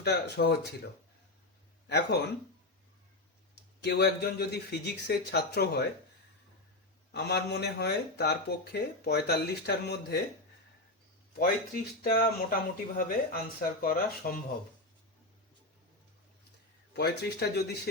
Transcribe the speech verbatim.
সহজ ছিল। এখন কেউ একজন যদি ফিজিক্সের ছাত্র হয়, আমার মনে হয় তার পক্ষে পঁয়তাল্লিশটার মধ্যে পঁয়ত্রিশটা মোটামুটি ভাবে আনসার করা সম্ভব। পঁয়ত্রিশটা যদি সে